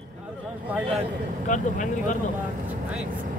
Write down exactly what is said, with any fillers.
कर दो फाइनल कर दो।